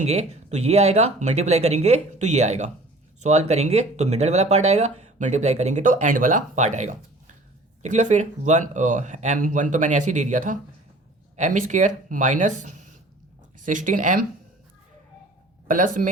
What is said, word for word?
तो ये आएगा, मल्टीप्लाई करेंगे तो ये आएगा, सॉल्व करेंगे तो मिडल वाला पार्ट आएगा, मल्टीप्लाई करेंगे तो एंड वाला पार्ट आएगा। देख लो फिर वन एम वन तो मैंने ऐसे ही दे दिया था, M square minus sixteen M plus में